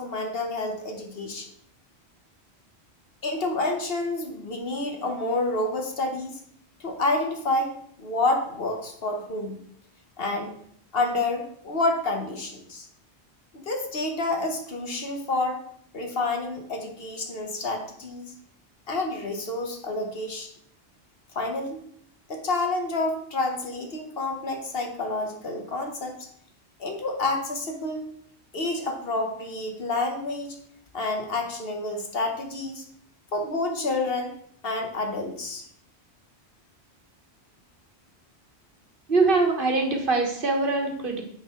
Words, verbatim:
mental health education. Interventions, we need a more robust studies to identify what works for whom and under what conditions. This data is crucial for refining educational strategies and resource allocation. Finally, the challenge of translating complex psychological concepts into accessible, age appropriate language and actionable strategies for both children and adults. You have identified several critical